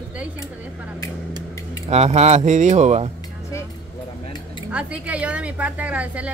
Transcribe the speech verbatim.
Ustedes dicen que es para mí. Ajá, así dijo, va. Sí. Así que yo de mi parte agradecerle